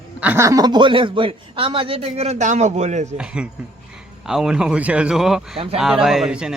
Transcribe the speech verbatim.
આમાં બોલે છે બોલ આમાં સેટિંગ કરો તો આમાં બોલે છે આવું નવું છે જો આ ભાઈ છે ને